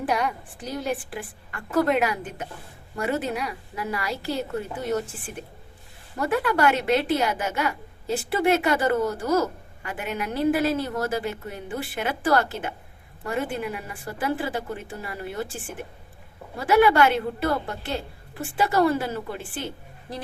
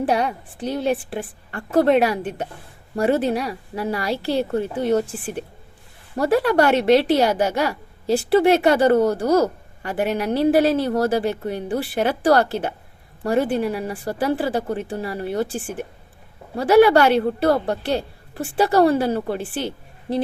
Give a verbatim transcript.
ಗಂಡ sleeveless dress ಹಾಕ್ಕೋಬೇಡ ಅಂದಿದ್ದ. ಮರುದಿನ ನನ್ನ ಆಯ್ಕೆಯ ಕುರಿತು ಯೋಚಿಸಿದೆ. ಮೊದಲ ಬಾರಿ ಭೇಟಿಯಾದಾಗ ಎಷ್ಟು ಬೇಕಾದರೂ ಓದು, ಆದರೆ ನನ್ನಿಂದಲೇ ನೀವು ಓದಬೇಕು ಎಂದು ಷರತ್ತು ಹಾಕಿದ. ಮರುದಿನ ನನ್ನ ಸ್ವತಂತ್ರದ ಕುರಿತು ನಾನು ಯೋಚಿಸಿದೆ. ಮೊದಲ ಬಾರಿ ಹುಟ್ಟುಹಬ್ಬಕ್ಕೆ ಪುಸ್ತಕವೊಂದನ್ನು ಕೊಡಿಸಿ